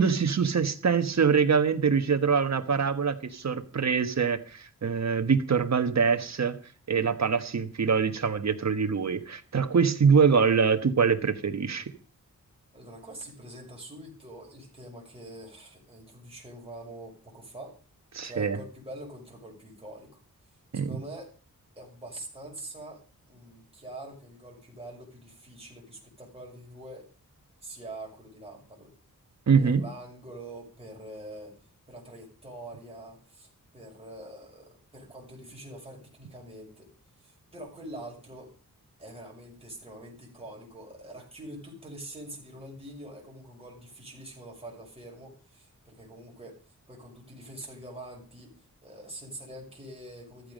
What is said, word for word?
su se stesso, praticamente riuscì a trovare una parabola che sorprese eh, Victor Valdés e la palla si infilò, diciamo, dietro di lui. Tra questi due gol, tu quale preferisci? Allora, qua si presenta subito il tema che eh, introducevamo poco fa, cioè il Sì. gol più bello contro il gol più iconico. Mm. Secondo me è abbastanza mh, chiaro che il gol più bello, più difficile, più spettacolare dei due sia quello di Lampard, per Mhm. l'angolo, per, eh, per la traiettoria, per, eh, per quanto è difficile da fare tecnicamente. Però quell'altro è veramente estremamente iconico, racchiude tutte le essenze di Ronaldinho, è comunque un gol difficilissimo da fare da fermo, perché comunque poi con tutti i difensori davanti, eh, senza neanche, come dire,